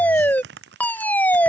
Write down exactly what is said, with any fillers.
(no speech)